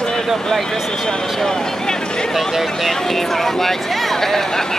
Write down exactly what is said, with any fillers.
Look like this is trying to show out. You think everything came out like?